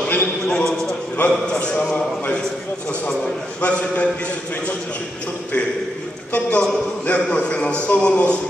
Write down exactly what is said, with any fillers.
Та сама, та сама, двадцять п'ять тисяч двісті тридцять чотири. Тобто не профінансовано